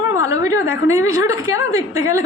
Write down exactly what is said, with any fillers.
আমার ভালো ভিডিও দেখো, এই ভিডিওটা কেন দেখতে গেলে